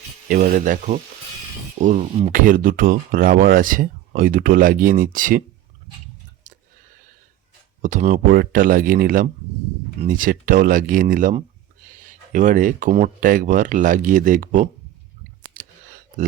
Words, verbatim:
এবারে দেখো ওর মুখের দুটো রাবার আছে, ওই দুটো লাগিয়ে নিচ্ছি। প্রথমে উপরেরটা লাগিয়ে নিলাম, নিচেরটাও লাগিয়ে নিলাম। এবারে কোমরটা একবার লাগিয়ে দেখব।